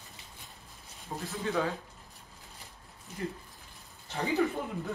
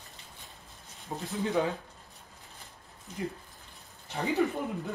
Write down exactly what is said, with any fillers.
먹겠습니다. 이게 자기들 소주인데